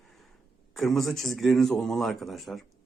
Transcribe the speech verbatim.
Kırmızı çizgileriniz olmalı arkadaşlar.